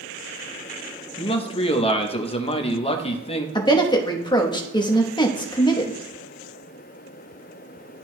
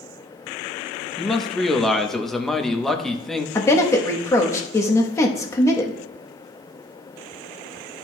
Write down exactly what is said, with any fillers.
You must realize it was a mighty lucky thing. A benefit reproached is an offense committed.